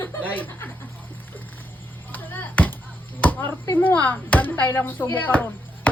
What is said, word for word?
Dai. Arte mo ah. Bantay lang mo subo karon.